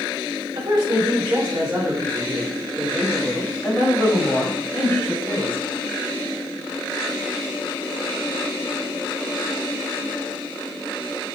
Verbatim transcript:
At first they do just as other people do. They wait a little, and then a little more, and reach a place.